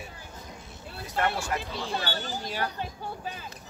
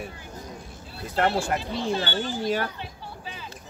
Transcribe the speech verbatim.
Estamos aquí en la línea